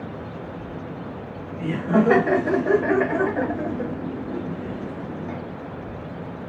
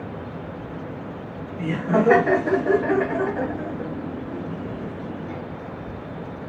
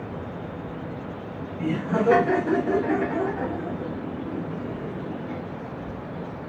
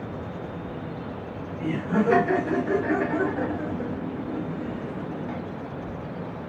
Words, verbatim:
Iya.